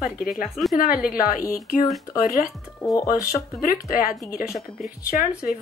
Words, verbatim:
farger i klassen. Hun er veldig glad i gult og rødt og å shoppe brukt, og jeg digger å shoppe brukt selv, så vi